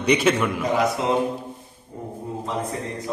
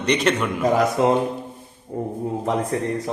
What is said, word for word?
দেখে ধন্য আসন বালিশের